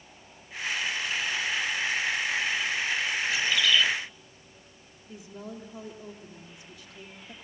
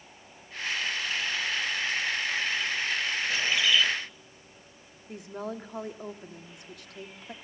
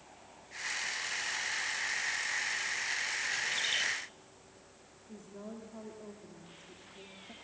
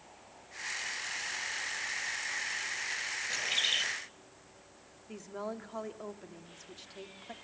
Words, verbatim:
These melancholy openings which take place